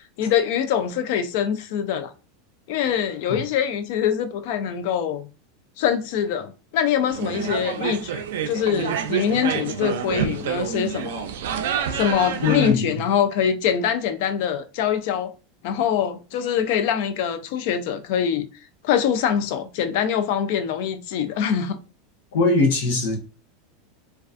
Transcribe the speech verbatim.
你的鱼种是可以生吃的啦，因为有一些鱼其实是不太能够生吃的。那你有没有什么一些秘诀？就是你明天煮这鲑鱼有些什么什么秘诀，然后可以简单简单的教一教，然后就是可以让一个初学者可以快速上手，简单又方便，容易记的。鲑鱼其实